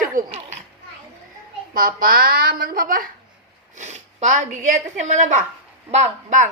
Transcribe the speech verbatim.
Cukup. Papa, mana papa? Pak, gigi atasnya mana, Pak? Bang, bang.